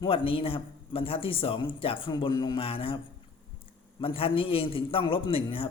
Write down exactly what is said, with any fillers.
งวดนี้นะครับบรรทัดที่สองจากข้างบนลงมานะครับบรรทัดนี้เองถึงต้องลบหนึ่งนะครับ